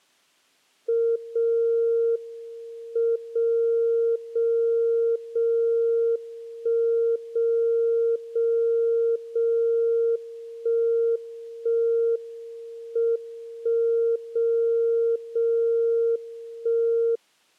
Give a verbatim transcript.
(no speech)